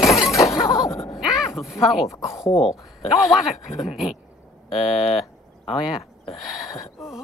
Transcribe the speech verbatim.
That was cool. No, it wasn't. uh, oh yeah.